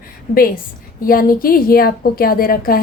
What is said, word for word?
base, यानी कि ये आपको क्या दे रखा है,